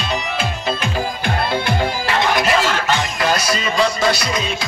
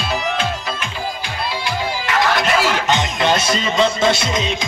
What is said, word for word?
আকাশে বাতাসে